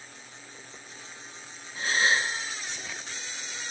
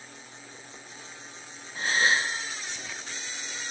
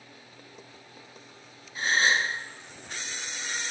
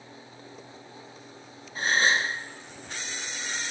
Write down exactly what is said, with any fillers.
(no speech)